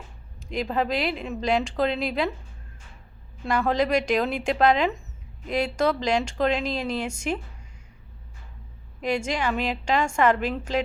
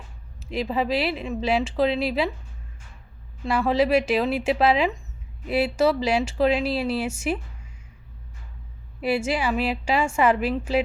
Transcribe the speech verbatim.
এভাবেই ব্লেন্ড করে নেবেন, না হলে বেটেও নিতে পারেন। এই তো ব্লেন্ড করে নিয়ে নিয়েছি। এই যে আমি একটা সার্ভিং প্লেট